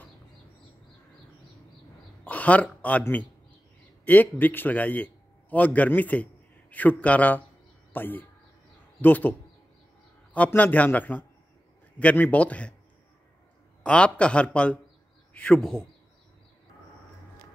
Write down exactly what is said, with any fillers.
हर आदमी एक वृक्ष लगाइए और गर्मी से छुटकारा पाइए। दोस्तों, अपना ध्यान रखना, गर्मी बहुत है। आपका हर पल शुभ हो।